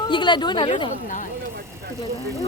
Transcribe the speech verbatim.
이글라 도나 로네